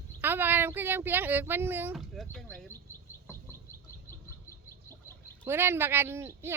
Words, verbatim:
เอาบางอันก็ยังเพียงเอิกมันนึงเอิกจังไหนมื้อนั้นบางอัน